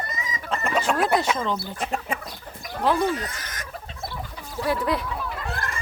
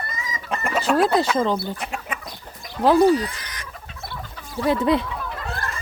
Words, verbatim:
Чуєте, що роблять? Валують. Диви, диви.